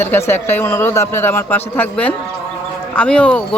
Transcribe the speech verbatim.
এর কাছে একটাই অনুরোধ, আপনারা আমার পাশে থাকবেন। আমিও